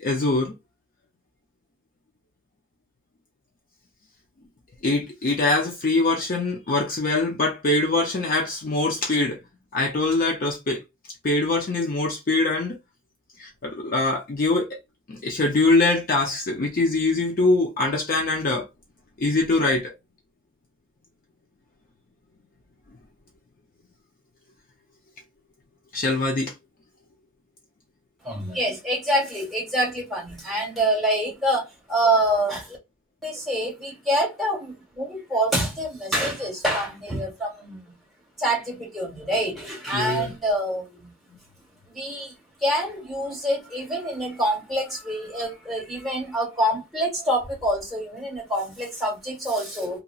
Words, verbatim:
Azure, it it has a free version works well, but paid version adds more speed. I told that uh, spa- paid version is more speed and uh, give scheduled tasks which is easy to understand and uh, easy to write. Shalvadi. Online. Yes, exactly, exactly, funny. And uh, like uh, uh, they say, we get um, many positive messages from the from ChatGPT only, right? Yeah. And um, we can use it even in a complex way, uh, uh, even a complex topic also, even in a complex subjects also.